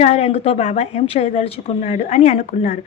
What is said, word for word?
ఆ రంగుతో బాబా ఏం చేయదలుచుకున్నాడు అని అనుకున్నారు.